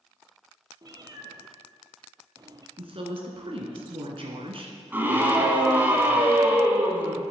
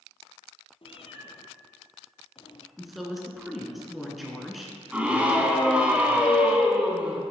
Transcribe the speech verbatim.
And so was the prince, Lord George.